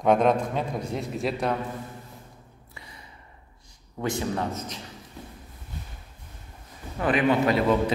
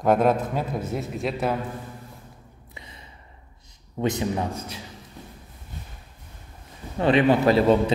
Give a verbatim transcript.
квадратных метров здесь где-то восемнадцать. Ну, ремонт по-любому